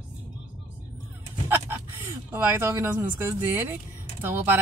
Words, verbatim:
O Vai tá ouvindo as músicas dele. Então vou parar